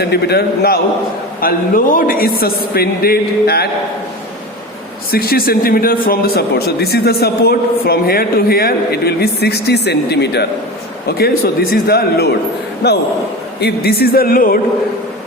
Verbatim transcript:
centimeter. Now a load is suspended at sixty centimeter from the support. So this is the support. From here to here it will be sixty centimeter. Okay, so this is the load. Now if this is the load,